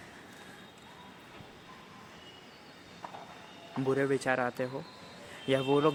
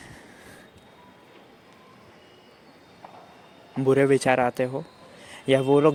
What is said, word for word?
बुरे विचार आते हो या वो लोग